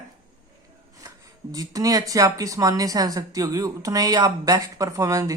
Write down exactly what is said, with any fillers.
जितनी अच्छी आपकी सामान्य सहन शक्ति होगी उतना ही आप बेस्ट परफॉर्मेंस